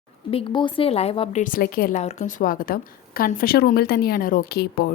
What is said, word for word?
Big ബോസിലെ live അപ്ഡേറ്റ്സിലേക്ക് എല്ലാവർക്കും സ്വാഗതം. Confession റൂമിൽ തന്നെയാണ് റോക്കി ഇപ്പോൾ.